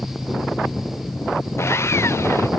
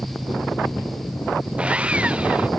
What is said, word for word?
(no speech)